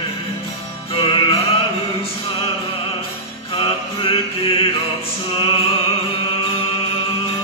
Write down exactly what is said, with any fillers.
널 아는 사람 갚을 길 없어.